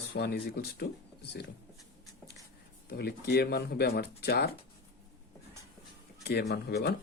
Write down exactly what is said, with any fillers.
One is equals to zero. তাহলে কে এর মান হবে আমার চার, কে এর মান হবে আমার